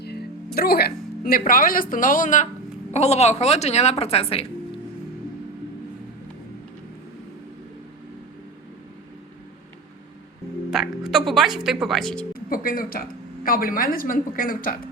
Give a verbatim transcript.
Друге. Неправильно встановлена голова охолодження на процесорі. Так, хто побачив, той побачить. Покинув чат. Кабель менеджмент покинув чат.